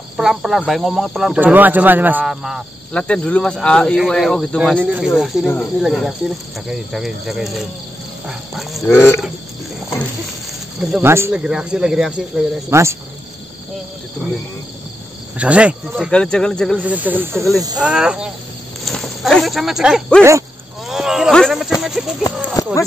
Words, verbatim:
pelan-pelan baik ngomongnya pelan-pelan. Coba Mas, coba Mas. Latihan dulu Mas A I U E O gitu Mas. Ini ini sini ini lagi ya sini. Jagain, jagain, jagain. Mas lagi reaksi, lagi reaksi, lagi reaksi. Mas. Ditungguin. Mas Ase. Cegelin, cegelin, cegelin, cegelin, cegelin. Eh, macam-macam. Eh. Mas, macam-macam.